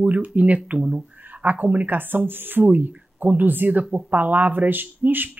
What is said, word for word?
Mercúrio e Netuno. A comunicação flui, conduzida por palavras inspiradoras.